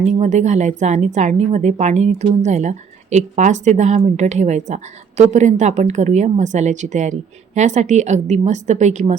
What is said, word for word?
चाळणीमध्ये घालायचा आणि चाळणीमध्ये पाणी निथळून जायला एक पाच ते दहा मिनटं ठेवायचा. तोपर्यंत आपण करूया मसाल्याची तयारी. ह्यासाठी अगदी मस्तपैकी मस